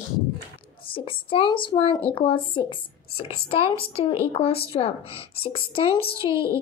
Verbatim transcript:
six times one equals six. six times two equals twelve. six times three